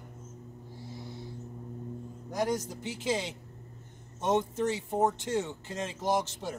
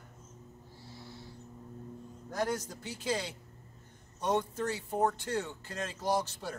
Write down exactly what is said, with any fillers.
That is the P K zero three four two kinetic log splitter.